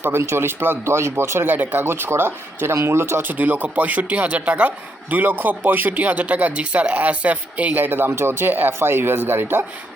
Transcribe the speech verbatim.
পাবেন চল্লিশ প্লাস দশ বছর গাড়িটা কাগজ করা, যেটা মূল্য চাওয়া হচ্ছে দুই লক্ষ পঁয়ষট্টি হাজার টাকা। দুই লক্ষ পঁয়ষট্টি হাজার টাকা জিক্সার এস এফ এই গাড়িটার দাম চাওয়া হচ্ছে এফআই ইউএস গাড়িটা।